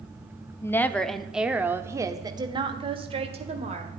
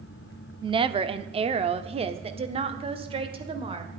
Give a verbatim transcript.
Never an arrow of his that did not go straight to the mark.